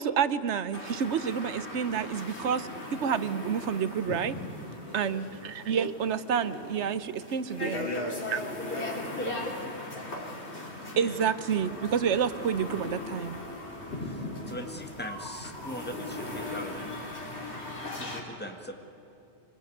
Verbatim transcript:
to add it now, he should go to the group and explain that it's because people have been removed from the group, right? And yeah, understand. Yeah, he should explain to them. Yeah. Exactly, because we had a lot of people in the group at that time. twenty-six times two hundred is fifty thousand. sixty-two times.